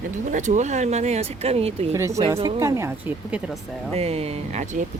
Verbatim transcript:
누구나 좋아할 만해요. 색감이 또 예쁘고 그렇죠. 해서. 색감이 아주 예쁘게 들었어요. 네, 아주 예쁘죠.